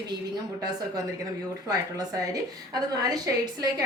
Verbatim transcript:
വീവിങ്ങും ബുട്ടാസും ഒക്കെ വന്നിരിക്കുന്ന ബ്യൂട്ടിഫുൾ ആയിട്ടുള്ള സാരി. അത് നാല് ഷെയ്ഡ്സിലേക്ക്